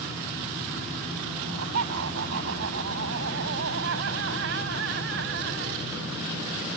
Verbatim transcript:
(no speech)